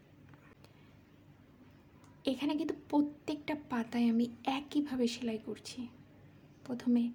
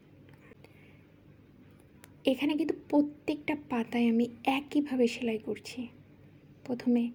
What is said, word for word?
এখানে কিন্তু প্রত্যেকটা পাতায় আমি একইভাবে সেলাই করছি। প্রথমে